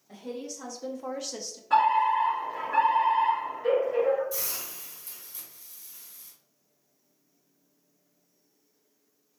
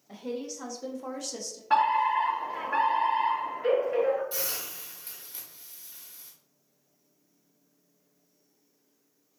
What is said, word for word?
A hideous husband for her sister.